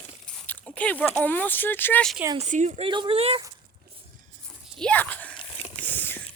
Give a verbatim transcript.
Okay, we're almost to the trash can. See it right over there? Yeah.